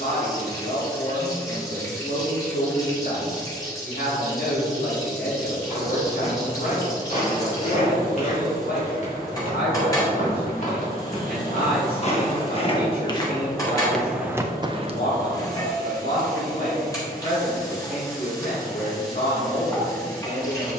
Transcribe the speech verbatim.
body is well formed and just slowly building itself. We have the nose like the edge of a sword shining bright, and the chin full of light, the eyebrows concentrate, and eyes seem a nature-painted black sky. We walk on a glossy white crescent that came to a tent where he saw an old woman standing